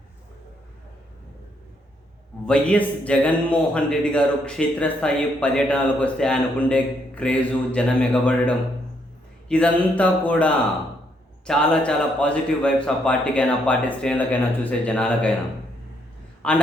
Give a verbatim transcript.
YS Jaganmohan Reddy గారు క్షేత్రస్థాయి పర్యటనలకు వస్తే ఆయనకుండే క్రేజు, జనం ఎగబడడం, ఇదంతా కూడా చాలా చాలా పాజిటివ్ వైబ్స్ ఆ పార్టీకైనా, పార్టీ శ్రేణులకైనా, చూసే జనాలకైనా.